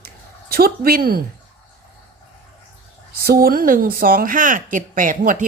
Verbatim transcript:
ชุดวินศูนย์หนึ่งสองห้าเจ็ดแปดงวดที่